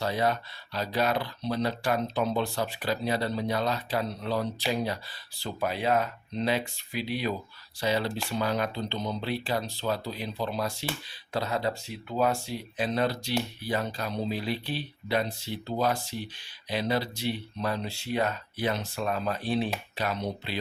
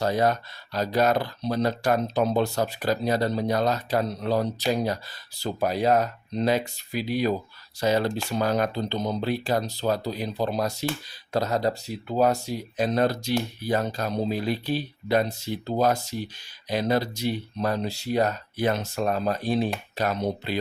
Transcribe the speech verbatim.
saya agar menekan tombol subscribe-nya dan menyalakan loncengnya supaya next video saya lebih semangat untuk memberikan suatu informasi terhadap situasi energi yang kamu miliki dan situasi energi manusia yang selama ini kamu prioritaskan.